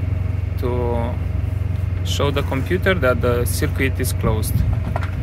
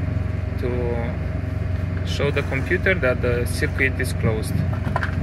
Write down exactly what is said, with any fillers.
to show the computer that the circuit is closed.